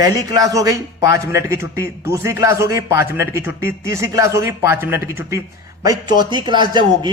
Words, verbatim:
पहली क्लास हो गई पांच मिनट की छुट्टी, दूसरी क्लास हो गई पांच मिनट की छुट्टी, तीसरी क्लास हो गई पांच मिनट की छुट्टी। भाई चौथी क्लास जब होगी